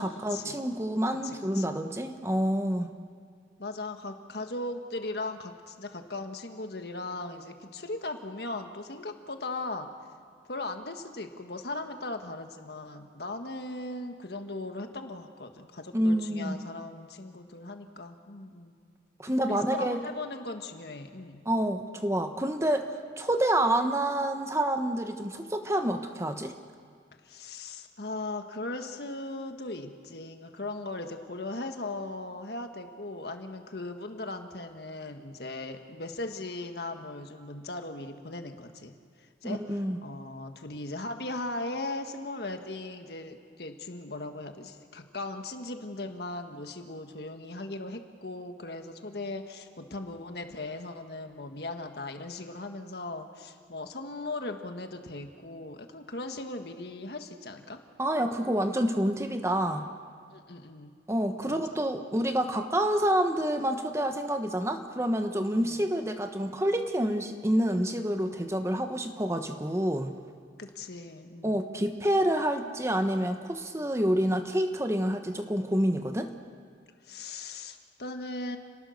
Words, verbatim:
가까운 그치. 친구만 부른다든지? 어, 맞아. 가, 가족들이랑 가, 진짜 가까운 친구들이랑 이제 이렇게 추리다 보면 또 생각보다 별로 안 될 수도 있고, 뭐 사람에 따라 다르지만 나는 그 정도로 했던 것 같거든. 가족들 중요한 음. 사람, 친구들 하니까. 음, 음. 근데 그래서 한번 만약에, 해보는 건 중요해. 음. 어, 좋아. 근데 초대 안 한 사람들이 좀 섭섭해하면 어떻게 하지? 아, 그럴 수도 있지. 그러니까 그런 걸 이제 고려해서 해야 되고, 아니면 그분들한테는 이제 메시지나 뭐 요즘 문자로 미리 보내는 거지. 음, 이제, 음. 어, 둘이 이제 합의하에 스몰 웨딩, 이제, 이제 중, 뭐라고 해야 되지? 가까운 친지분들만 모시고 조용히 하기로 했고, 그래서 초대 못한 부분에 대해서는 뭐 미안하다, 이런 식으로 하면서 뭐 선물을 보내도 되고, 약간 그런 식으로 미리 할 수 있지 않을까? 아, 야, 그거 완전 좋은 팁이다. 응, 응, 응. 어, 그리고 맞아. 또 우리가 가까운 사람들만 초대할 생각이잖아? 그러면 좀 음식을 내가 좀 퀄리티 음식, 있는 음식으로 대접을 하고 싶어가지고, 그치. 어, 뷔페를 할지 아니면 코스 요리나 케이터링을 할지 조금 고민이거든? 나는